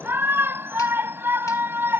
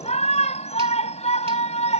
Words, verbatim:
(no speech)